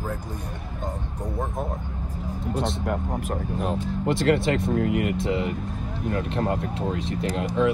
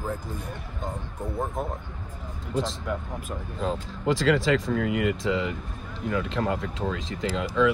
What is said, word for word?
correctly and uh, go work hard. What's, about, I'm sorry, go ahead. What's it going to take from your unit to, you know, to come out victorious, you think, or